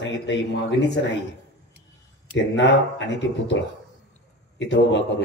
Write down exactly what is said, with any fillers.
सांगितलं ही मागणीच नाही, ते नाव आणि ते पुतळा इथं उभा करू